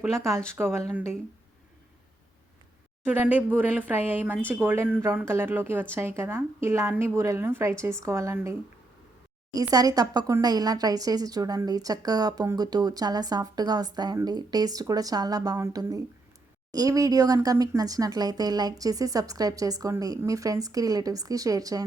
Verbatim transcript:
ఇలా కాల్చుకోవాలండి. చూడండి బూరెలు ఫ్రై అయ్యి మంచి గోల్డెన్ బ్రౌన్ కలర్లోకి వచ్చాయి కదా. ఇలా అన్ని బూరెలను ఫ్రై చేసుకోవాలండి. ఈసారి తప్పకుండా ఇలా ట్రై చేసి చూడండి. చక్కగా పొంగుతూ చాలా సాఫ్ట్గా వస్తాయండి. టేస్ట్ కూడా చాలా బాగుంటుంది. ఈ వీడియో కనుక మీకు నచ్చినట్లయితే లైక్ చేసి సబ్స్క్రైబ్ చేసుకోండి. మీ ఫ్రెండ్స్కి రిలేటివ్స్కి షేర్ చేయండి.